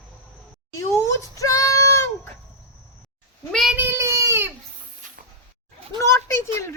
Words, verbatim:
Huge trunk. Many leaves. Naughty children.